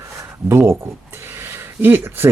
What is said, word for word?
блоку. І цей